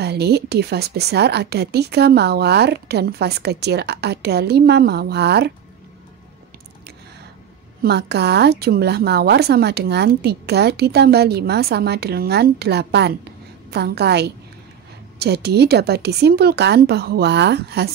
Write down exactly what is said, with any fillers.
balik, di vas besar ada tiga mawar dan vas kecil ada lima mawar, maka jumlah mawar sama dengan tiga ditambah lima sama dengan delapan tangkai. Jadi dapat disimpulkan bahwa hasil